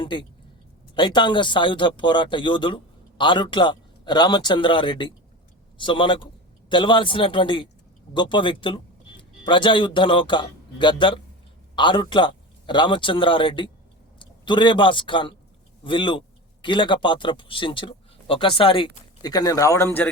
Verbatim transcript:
రైతాంగ సాయుధ పోరాట యోధుడు ఆరుట్ల రామచంద్రారెడ్డి. సో మనకు తెలవాల్సినటువంటి గొప్ప వ్యక్తులు ప్రజాయుద్ధ నౌక గద్దర్ ఆరుట్ల రామచంద్రారెడ్డి, తుర్రేబాస్ ఖాన్ వీళ్ళు కీలక పాత్ర పోషించారు. ఒకసారి ఇక్కడ నేను రావడం జరిగింది.